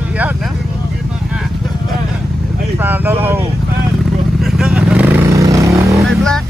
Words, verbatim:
He out now. He found another hole. Hey, Black.